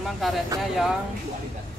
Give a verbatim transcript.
Memang karetnya yang